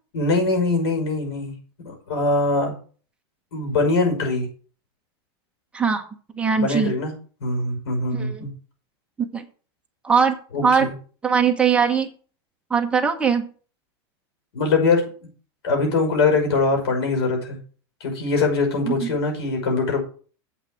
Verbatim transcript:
नहीं, नहीं, नहीं, नहीं, नहीं, नहीं। अ, बनियन ट्री। हाँ, बनियान ट्री। बनियन ट्री ना? हुँ, हुँ, हुँ, हुँ, हुँ। हुँ। गुड। और और ओके। तुम्हारी तैयारी और करोगे? मतलब यार, अभी तो हमको लग रहा है कि थोड़ा और पढ़ने की ज़रूरत है, क्योंकि ये सब जो तुम पूछ रही हो ना कि ये कंप्यूटर